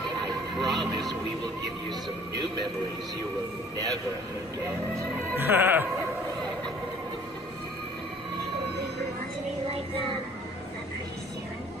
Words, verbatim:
I promise we will give you some new memories you will never forget. Want to be like that? But pretty soon.